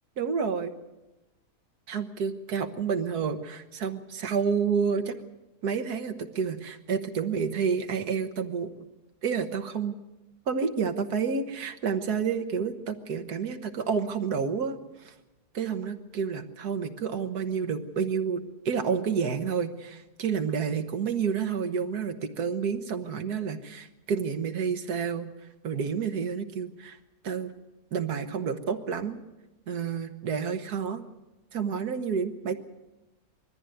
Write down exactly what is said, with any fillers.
Đúng rồi. Hông, kêu kêu học cũng bình thường, xong sau chắc mấy tháng rồi tao kêu là "Ê, tao chuẩn bị thi ai eo, tao buồn" ý là tao không có biết giờ tao phải làm sao chứ, kiểu, tao, kiểu, cảm giác tao cứ ôn không đủ á. Cái hôm đó kêu là "Thôi mày cứ ôn bao nhiêu được bao nhiêu" ý là ôn cái dạng thôi, chứ làm đề thì cũng bấy nhiêu đó thôi, vô đó rồi tùy cơ ứng biến. Xong hỏi nó là "Kinh nghiệm mày thi sao? Rồi điểm mày thi sao?" Nó kêu "Tao làm bài không được tốt lắm, ờ, đề hơi khó." Xong hỏi nó nhiêu điểm? Bảy